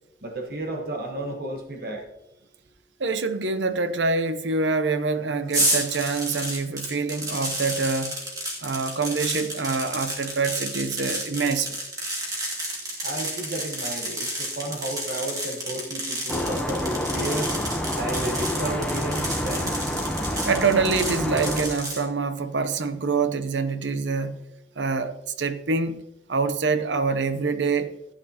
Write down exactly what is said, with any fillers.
but the fear of the unknown holds me back. You should give that a try if you have ever uh, get the chance and if you're feeling of that uh, uh, accomplish it uh, after pets it is uh, immense. I'll keep that in mind. It's fun how travel can force you to confront your fears and discover hidden strength. Uh, totally, it is like you know, from uh, for personal growth. It is and it is uh, uh, stepping outside our everyday